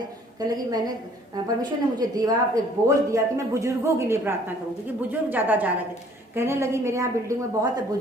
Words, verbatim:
लगी मैंने परमेश्वर ने मुझे दिया एक बोझ दिया कि मैं बुजुर्गों के लिए प्रार्थना करूं, क्योंकि बुजुर्ग ज़्यादा जा रहे थे। कहने लगी मेरे यहाँ बिल्डिंग में बहुत